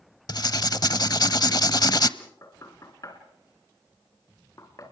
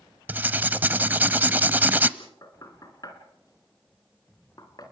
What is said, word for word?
(no speech)